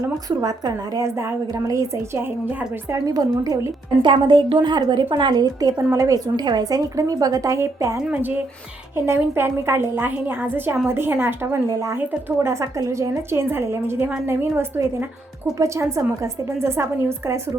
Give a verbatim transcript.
मग सुरुवात करणार आहे. आज डाळ वगैरे मला वेचायची आहे, म्हणजे हरभऱ्याची डाळ मी बनवून ठेवली आणि त्यामध्ये एक दोन हरभरे पण आलेले, ते पण मला वेचून ठेवायचं आहे. आणि इकडे मी बघत आहे पॅन, म्हणजे हे नवीन पॅन मी काढलेला आहे आणि आजच यामध्ये हे नाश्ता बनलेला आहे. तर थोडासा कलर जे आहे ना चेंज झालेला आहे, म्हणजे जेव्हा नवीन वस्तू येते ना खूपच छान चमक असते, पण जसं आपण यूज करायला सुरू